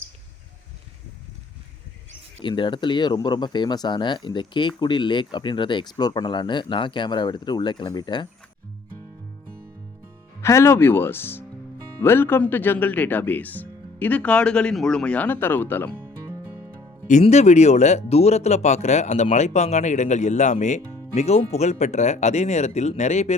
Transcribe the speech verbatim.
இந்த இடத்துலையே ரொம்ப ரொம்ப ஃபேமஸான இந்த கேக்குடி லேக் அப்படின்றத எக்ஸ்ப்ளோர் பண்ணலான்னு நான் கேமராவை எடுத்துகிட்டு உள்ளே கிளம்பிட்டேன். Hello viewers, welcome to jungle database. இது காடுகளின் முழுமையான தரவுத்தளம். இந்த வீடியோவில் தூரத்தில் பார்க்குற அந்த மலைப்பாங்கான இடங்கள் எல்லாமே மிகவும் புகழ்பெற்ற, அதே நேரத்தில் நிறைய பேர்